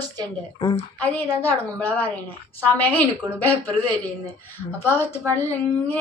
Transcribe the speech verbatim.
അത് എഴുതാൻ തുടങ്ങുമ്പോഴാ പറയണേ സമയം കഴിഞ്ഞിക്കണു പേപ്പർ തരുന്ന്. അപ്പൊ ഒറ്റപ്പാടിൽ ഇങ്ങനെ